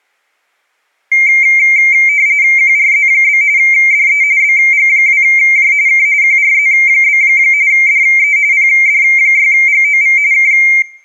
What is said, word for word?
(no speech)